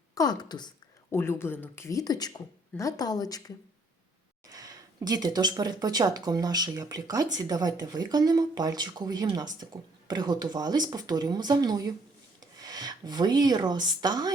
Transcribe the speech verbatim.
Кактус – улюблену квіточку Наталочки. Діти, тож перед початком нашої аплікації давайте виконаємо пальчикову гімнастику. Приготувались, повторюємо за мною. Виростай.